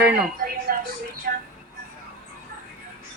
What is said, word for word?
No.